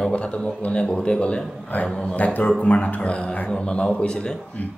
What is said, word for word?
কথাটো মোক মানে বহুতে ক'লে ডাক্তৰ কুমাৰ নাথৰ মামাও কৈছিলে